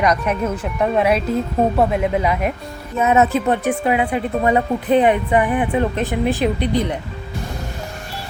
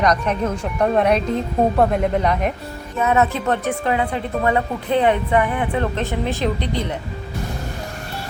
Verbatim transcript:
राख्या घेऊ शकता. व्हरायटी ही खूप अवेलेबल आहे. या राखी परचेस करण्यासाठी तुम्हाला कुठे यायचं आहे ह्याचं लोकेशन मी शेवटी दिलं आहे.